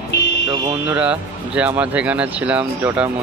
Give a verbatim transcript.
তো বন্ধুরা, যে আমরা যেখানে ছিলাম জটার